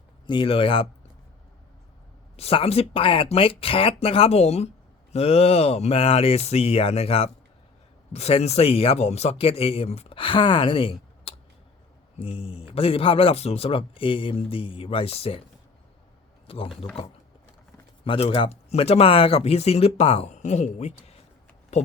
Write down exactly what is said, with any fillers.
นี่เลยครับสามสิบแปดเมกแคทนะครับผมเออมาเลเซียนะครับเซนสี่ครับผมซ็อกเก็ต เอ เอ็ม ห้านั่นเองนี่ประสิทธิภาพระดับสูงสำหรับ เอ เอ็ม ดี Ryzen กล่องดูกล่องมาดูครับเหมือนจะมากับฮีทซิงค์หรือเปล่าโอ้โห